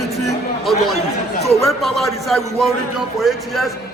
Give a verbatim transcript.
So when power decide we want region for eight years,